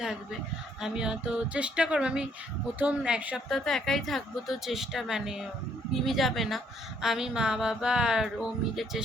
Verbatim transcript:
থাকবে। আমি অত চেষ্টা করবো, আমি প্রথম এক সপ্তাহ তো একাই থাকবো, তো চেষ্টা মানে মিমি যাবে না, আমি মা বাবা আর ও মিলে চেষ্টা